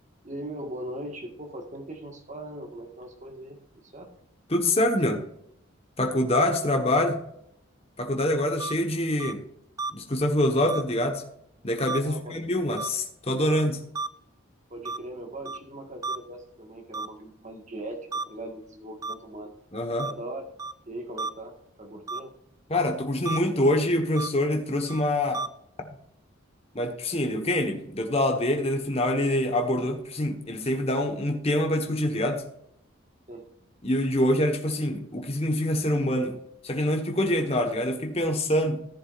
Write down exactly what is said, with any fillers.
E aí, meu, boa noite. Pô, faz tempo que a gente não se fala, né, meu? Como é que estão as coisas aí? Tudo certo? Tudo certo, Leandro. Faculdade, trabalho. Faculdade agora tá cheio de discussão filosófica, tá ligado? Daí a cabeça Porra, fica em pode, mil, mas tô adorando. pode crer, meu. Pô, eu tive uma cadeira dessa também, que era um bagulho mais de ética, tá ligado? De desenvolvimento humano. É Aham. da hora. E aí, como é que tá? Tá gostando? Cara, tô curtindo muito. Hoje o professor ele trouxe uma. Uma tipo assim, ele, o que ele? Deu toda a aula dele, daí no final ele abordou. Tipo assim, ele sempre dá um, um tema pra discutir, tá ligado? Sim. E o de hoje era tipo assim, o que significa ser humano? Só que ele não explicou direito na hora, tá ligado? Eu fiquei pensando.